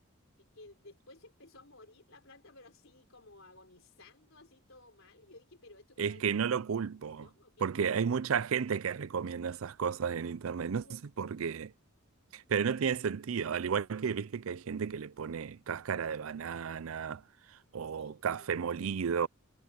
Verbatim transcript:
y que después empezó a morir la planta, pero así como agonizando, así todo mal. Yo dije, pero esto Es tiene que no alguna lo culpo, explicación, ¿no? ¿Qué porque hay pasó? mucha gente que recomienda esas cosas en internet, no sé por qué, pero no tiene sentido, al igual que viste que hay gente que le pone cáscara de banana o café molido.